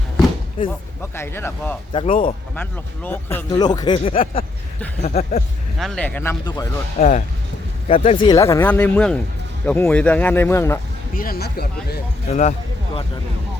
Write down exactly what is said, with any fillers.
บ่ไก่ได้หรอพ่อจากโลประมาณโลครึ่งโลครึ่งงานแหลกกันนำตัวข่อยรถเออกันจังสี่แล้วขันงานในเมืองก็หูยแต่งานในเมืองเนาะปีนั้นนัดจอดไปเลยเห็นไหมจอด